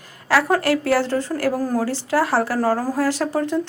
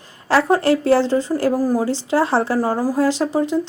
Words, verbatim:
এখন এই পেঁয়াজ রসুন এবং মরিচটা হালকা নরম হয়ে আসা পর্যন্ত